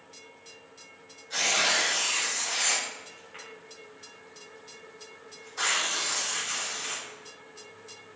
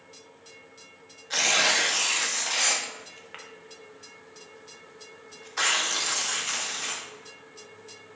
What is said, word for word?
(no speech)